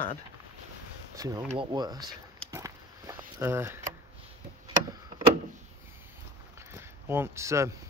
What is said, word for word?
bad. It's, you know, a lot worse. Uh, once um,